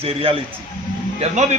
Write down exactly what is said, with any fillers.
It's a reality. There's nothing